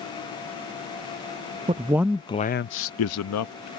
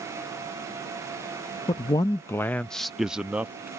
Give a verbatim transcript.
But one glance is enough